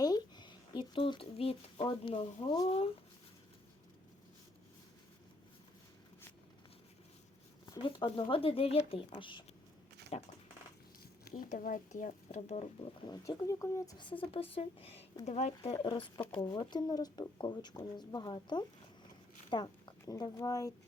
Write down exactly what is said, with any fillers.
І тут від одного, від одного до дев'яти аж. Так. І давайте я приберу блокнотик, в якому я це все записую. І давайте розпаковувати. На розпаковочку у нас багато. Так, давайте